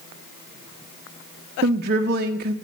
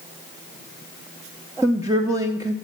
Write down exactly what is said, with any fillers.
I'm dribbling.